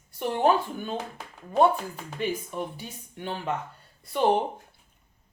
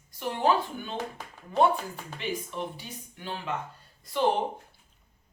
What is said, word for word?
So we want to know what is the base of this number. So